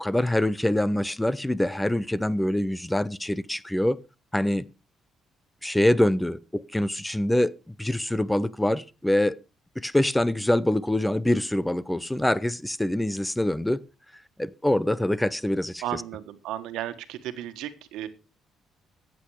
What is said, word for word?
O kadar her ülkeyle anlaştılar ki bir de her ülkeden böyle yüzlerce içerik çıkıyor. Hani, şeye döndü, okyanus içinde bir sürü balık var ve üç beş tane güzel balık olacağına bir sürü balık olsun. Herkes istediğini izlesine döndü. E, orada tadı kaçtı biraz açıkçası. Anladım, anla yani tüketebilecek, eee